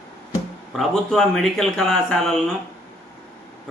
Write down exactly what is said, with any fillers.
ప్రభుత్వ మెడికల్ కళాశాలలను